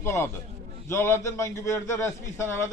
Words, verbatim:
Jalaladın ben güberde resmi sanalarda